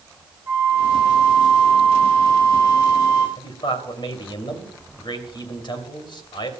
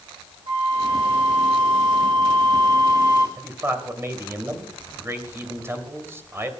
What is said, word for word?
Have you fought what made the Yimnum, great heathen temples, I